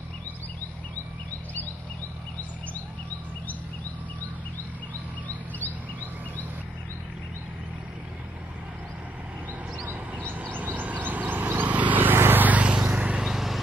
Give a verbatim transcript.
(no speech)